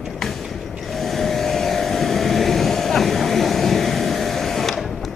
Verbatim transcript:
(no speech)